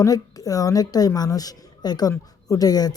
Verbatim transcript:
অনেক অনেকটাই মানুষ এখন উঠে গেছে।